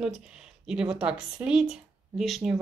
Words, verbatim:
или вот так слить лишнюю